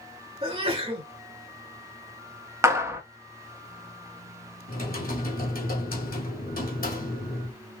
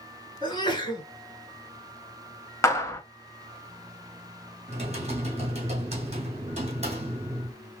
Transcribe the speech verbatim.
(no speech)